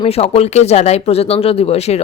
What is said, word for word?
আমি সকলকে জানাই প্রজাতন্ত্র দিবসের